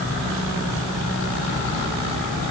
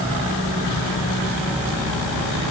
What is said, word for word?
(no speech)